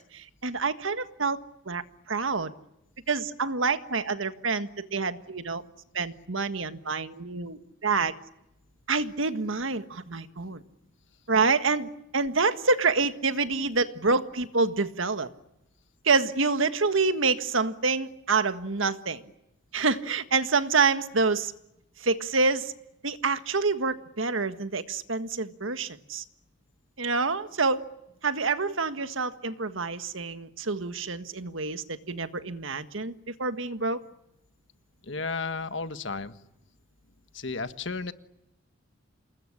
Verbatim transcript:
And I kind of felt pla- proud because unlike my other friends that they had to, you know, spend money on buying new bags, I did mine on my own. Right? And and that's the creativity that broke people develop. Because you literally make something out of nothing. And sometimes those fixes, they actually work better than the expensive versions. You know? So have you ever found yourself improvising solutions in ways that you never imagined before being broke? Yeah, all the time. See, I've turned